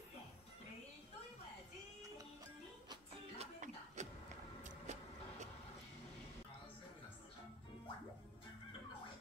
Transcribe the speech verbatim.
내일 또 입어야지. 라벤더. 아, 쌤이 났어.